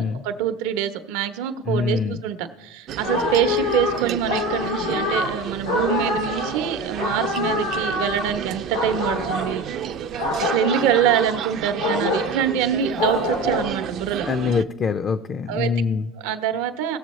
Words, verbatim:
ఒక two three days maximum ఒక four days హ్మ్. కూర్చుంటా. అసలు స్పేస్ షిప్ ఏసుకొని మనం ఇక్కడి నుంచి అంటే ఆహ్, మన భూమి మీద నుంచి మార్స్ మీదకి వెళ్ళడానికి ఎంత టైం పడుతుంది? అసలెందుకు వెళ్ళాలనుకుంటారు జనాలు? ఇట్లాంటియన్నీ డౌట్స్ వచ్చేవన్నమాట బుర్రలో. అన్నీ వెతికారు. ఓకే. ఆ! వెతికి హ్మ్. ఆ తర్వాత